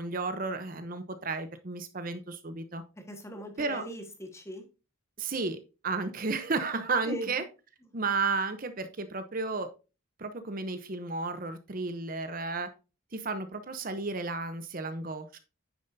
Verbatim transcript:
Gli horror, eh, non potrei perché mi spavento subito. Perché sono molto Però realistici? Sì, anche, Sì. anche, ma anche perché proprio proprio come nei film horror, thriller, ti fanno proprio salire l'ansia, l'angoscia.